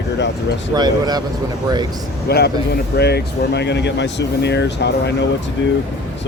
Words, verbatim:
Figured out the rest of right, the way. What happens when it breaks? What happens when it breaks? Where am I going to get my souvenirs? How do I know what to do? So